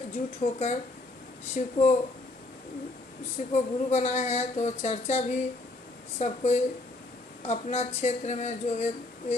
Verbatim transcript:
एकजुट होकर शिव को शिव को गुरु बनाया है। तो चर्चा भी सब कोई अपना क्षेत्र में जो एक